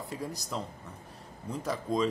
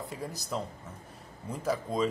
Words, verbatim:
Afeganistão, né? Muita coisa